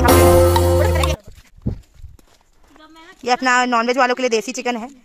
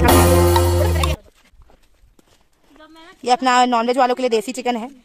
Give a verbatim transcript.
ये अपना नॉनवेज वालों के लिए देसी चिकन है,